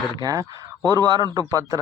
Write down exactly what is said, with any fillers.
இருக்கேன். ஒரு வாரம் டு பத்து